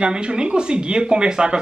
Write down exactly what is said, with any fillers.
Antigamente eu nem conseguia conversar com as